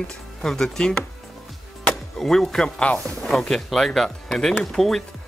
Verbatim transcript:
of the thing will come out, okay, like that, and then you pull it